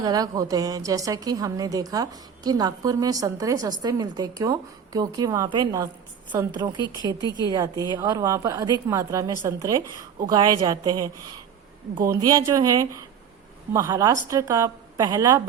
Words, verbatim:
अलग होते हैं। जैसा कि हमने देखा कि नागपुर में संतरे सस्ते मिलते, क्यों? क्योंकि वहाँ पे संतरों की खेती की जाती है और वहाँ पर अधिक मात्रा में संतरे उगाए जाते हैं। गोंदिया जो है महाराष्ट्र का पहला